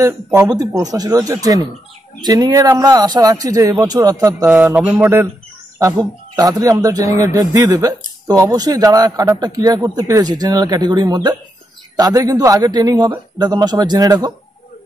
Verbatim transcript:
পরবর্তী প্রশ্ন সেটা হচ্ছে ট্রেনিং ট্রেনিংয়ের আমরা আশা রাখছি যে এবছর অর্থাৎ নভেম্বরের খুব তাড়াতাড়ি আমাদের ট্রেনিংয়ের ডেট দিয়ে দেবে। তো অবশ্যই যারা কাট আপটা ক্লিয়ার করতে পেরেছে জেনারেল ক্যাটেগরির মধ্যে তাদের কিন্তু আগে ট্রেনিং হবে, এটা তোমরা সবাই জেনে রাখো।